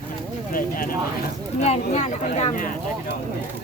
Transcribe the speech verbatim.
เนี่ยเนี่ยคนดำ